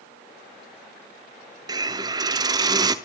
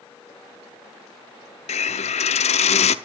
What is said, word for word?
(no speech)